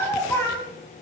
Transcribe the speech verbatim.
(no speech)